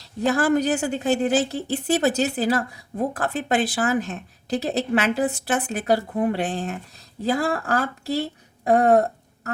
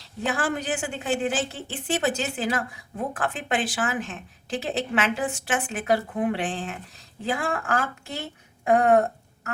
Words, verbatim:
यहाँ मुझे ऐसा दिखाई दे रहा है कि इसी वजह से ना वो काफ़ी परेशान हैं, ठीक है, एक मेंटल स्ट्रेस लेकर घूम रहे हैं। यहाँ आपकी आ,